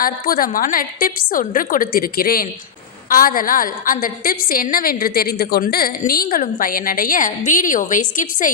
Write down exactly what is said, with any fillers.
அற்புதமான டிப்ஸ் ஒன்று கொடுத்திருக்கிறேன். ஆதலால் அந்த டிப்ஸ் என்னவென்று தெரிந்து கொண்டு நீங்களும் பயனடைய வீடியோவை ஸ்கிப் செய்ய